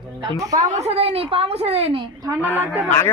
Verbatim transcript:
পা মুছে দেয়নি পা মুছে দেয়নি ঠান্ডা লাগতে